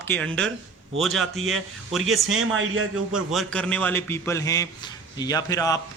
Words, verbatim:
के अंडर हो जाती है। और ये सेम आइडिया के ऊपर वर्क करने वाले पीपल हैं या फिर आप